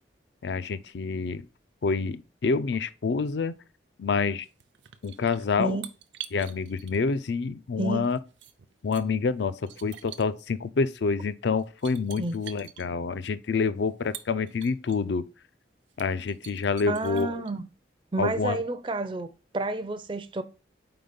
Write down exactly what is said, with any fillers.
É, a gente foi eu, minha esposa, mais um casal Sim, de amigos meus e sim, uma, uma amiga nossa. Foi total de cinco pessoas, então foi muito sim. legal. A gente levou praticamente de tudo. A gente já levou Ah, mas aí alguma. no caso, para ir vocês todos.